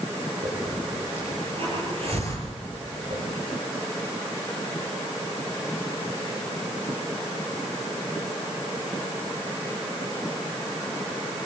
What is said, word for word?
(no speech)